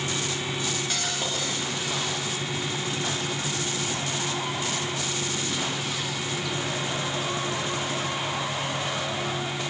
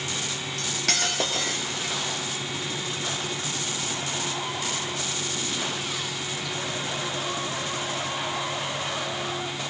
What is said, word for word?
(no speech)